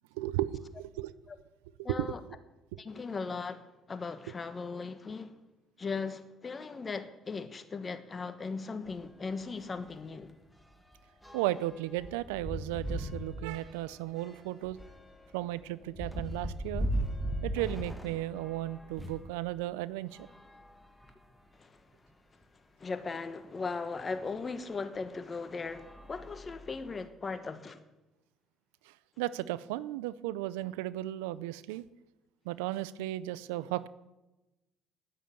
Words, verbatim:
Now, I'm thinking a lot about travel lately, just feeling that itch to get out and something and see something new. Oh, I totally get that. I was uh, just uh, looking at uh, some old photos from my trip to Japan last year. It really made me uh, want to book another adventure. Japan, wow, I've always wanted to go there. What was your favorite part of it? That's a tough one. The food was incredible, obviously, but honestly, just uh, walk-